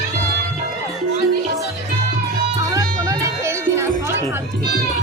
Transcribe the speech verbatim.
আমরা কোনোদিন খেলছি না।